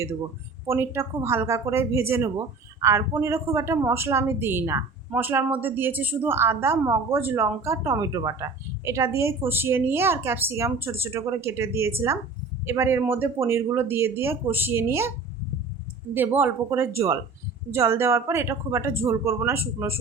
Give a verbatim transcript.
দিয়ে দেবো। পনিরটা খুব হালকা করে ভেজে নেব। আর পনিরে খুব একটা মশলা আমি দিই না, মশলার মধ্যে দিয়েছি শুধু আদা, মগজ, লঙ্কা, টমেটো বাটা, এটা দিয়ে কষিয়ে নিয়ে আর ক্যাপসিকাম ছোটো ছোটো করে কেটে দিয়েছিলাম। এবার এর মধ্যে পনিরগুলো দিয়ে দিয়ে কষিয়ে নিয়ে দেবো অল্প করে জল। জল দেওয়ার পর এটা খুব একটা ঝোল করব না, শুকনো